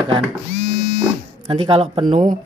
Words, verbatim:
kan. Nanti kalau penuh